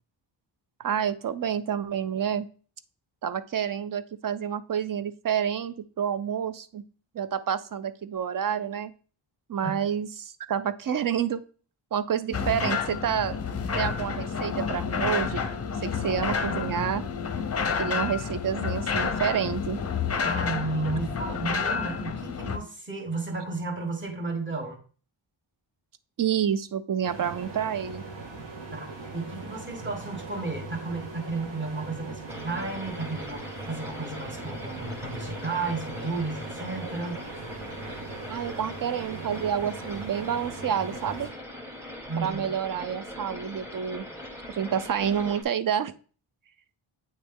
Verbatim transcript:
Ah, eu tô bem também, mulher. Tava querendo aqui fazer uma coisinha diferente pro almoço. Já tá passando aqui do horário, né? Mas tava querendo uma coisa diferente. Você tá tem alguma receita pra mim hoje? Sei que você ama cozinhar. Queria uma receitazinha assim diferente. Menina, o que que você. Você vai cozinhar pra você e pro maridão? Isso, vou cozinhar pra mim e pra ele. Tá. E o que que vocês gostam de comer? Tá, come- tá querendo comer alguma coisa mais com carne? Tá querendo fazer uma coisa mais com, com vegetais, verduras, etcétera. Ah, eu tava querendo fazer algo assim bem balanceado, sabe? Pra Hum, melhorar aí a saúde. Eu tô... A gente tá saindo muito aí da